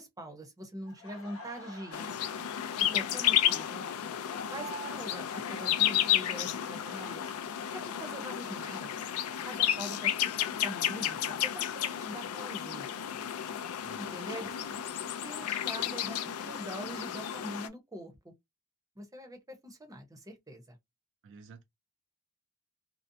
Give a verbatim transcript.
pausa, se você não tiver vontade de ir, por qualquer motivo, faz pausa naquelas duas, três horas de trabalho, só para fazer várias medidas. Faz a pausa para ficar na música, dá pausinha. Entendeu? E os olhos de dopamina no corpo. Você vai ver que vai funcionar, tenho certeza. Exa